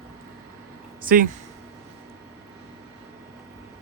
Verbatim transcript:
Sí.